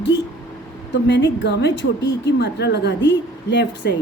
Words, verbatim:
की, तो मैंने ग में छोटी ई की मात्रा लगा दी लेफ्ट साइड।